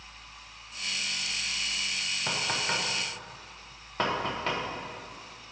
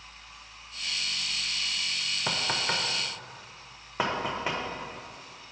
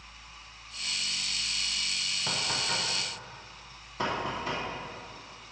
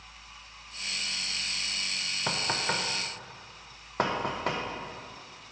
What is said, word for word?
(no speech)